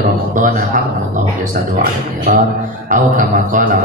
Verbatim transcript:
Ramadhan hamdallahu jasadu al-niran atau kama qala